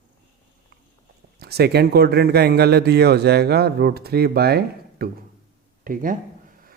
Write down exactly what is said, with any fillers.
Second quadrant का angle है तो ये हो जाएगा रूट थ्री बाय टू, ठीक है।